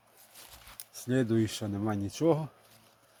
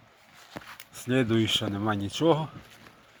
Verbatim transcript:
Слідую, що нема нічого.